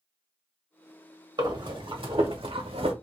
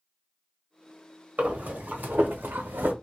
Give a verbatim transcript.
(no speech)